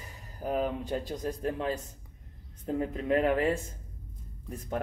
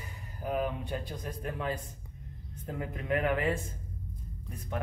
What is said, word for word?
Uh, muchachos, este es, este es mi primera vez disparando.